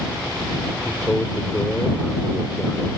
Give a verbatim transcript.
He told the girl he would die.